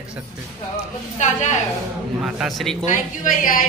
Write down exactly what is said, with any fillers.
देख सकते हैं ताजा है। माता श्री को थैंक यू भैया।